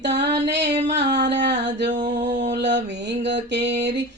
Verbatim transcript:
તને મારા જો લવિંગ કેરી